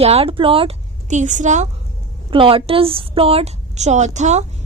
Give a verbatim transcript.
yard plot, तीसरा क्लॉटर्स plot, चौथा